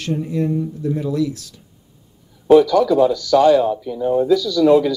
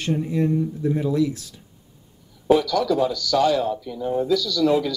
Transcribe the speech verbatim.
in the Middle East. Well, talk about a psyop, you know. This is an organization